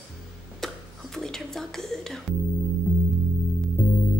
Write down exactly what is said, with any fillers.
Hopefully it turns out good.